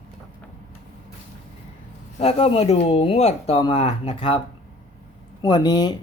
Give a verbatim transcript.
แล้วก็มาดูงวดต่อมานะครับงวดนี้